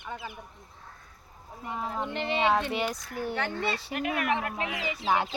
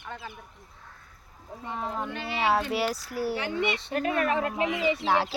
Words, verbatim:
obviously నాకే